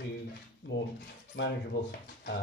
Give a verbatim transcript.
to more manageable uh,